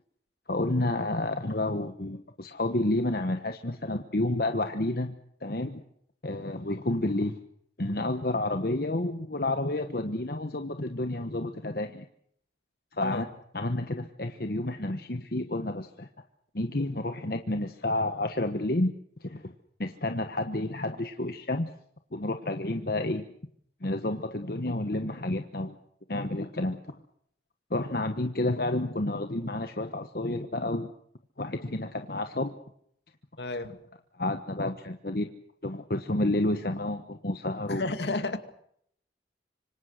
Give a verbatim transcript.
فقلنا انا بقى واصحابي ليه ما نعملهاش مثلا في يوم بقى لوحدينا، تمام، آه ويكون بالليل، نأجر عربية والعربية تودينا ونظبط الدنيا ونظبط الأداء هناك. اه. فعملنا كده في آخر يوم إحنا ماشيين فيه، قلنا بس إحنا نيجي نروح هناك من الساعة عشرة بالليل، نستنى لحد إيه لحد شروق الشمس، ونروح راجعين بقى إيه، نظبط الدنيا ونلم حاجاتنا ونعمل الكلام ده. رحنا عاملين كده فعلا، كنا واخدين معانا شوية عصاير بقى، وواحد فينا كان معاه صب. ايوه. قعدنا بقى مشغلين لأم كلثوم الليل وسماه ونجوم وسهر و-